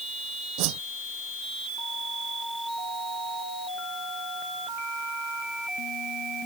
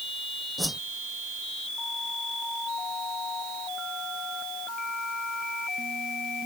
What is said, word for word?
(no speech)